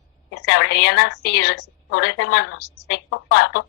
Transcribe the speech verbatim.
que se abrevia así, receptores de monosacénico fato,